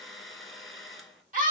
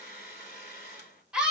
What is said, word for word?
(no speech)